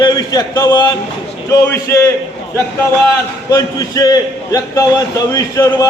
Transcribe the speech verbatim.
तेवीसशे एक्कावन्न चोवीसशे एक्कावन्न पंचवीसशे एक्कावन्न सव्वीसशे रुपये